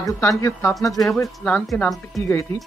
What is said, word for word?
पाकिस्तान की स्थापना जो है वो इस्लाम के नाम पे की गई थी।